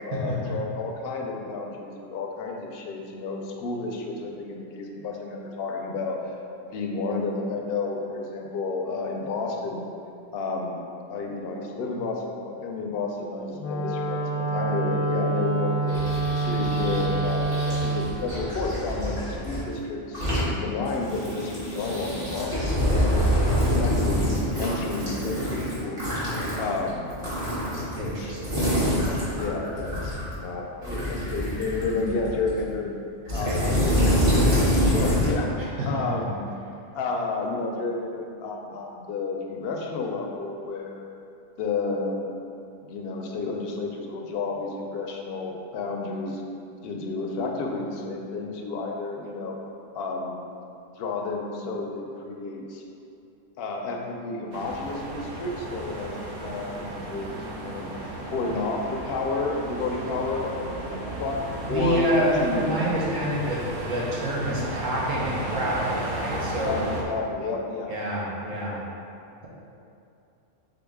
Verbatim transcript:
uh, for all kinds of analogies with all kinds of shapes. You know, school districts, I think in the case of busing that we're talking about being one of them. And I know, for example, uh, in Boston, um, I, you know, I used to live in Boston, my family in Boston, and I just know this friends from the time they were like, yeah, they were one of the cities where, uh, because of course, on like school districts, the lines that the districts are along the Boston. Yeah, gerrymander. Um, uh, you know, gerrymander on, on the congressional level, where the you know state legislatures will draw these congressional boundaries to do effectively the same thing, to either you know um, draw them so that it creates uh, ethnically homogenous districts that uh, cordon off the power, the voting power. The, uh, the language and the, the term is packing and crowd, right? So, yeah, yeah. yeah, yeah.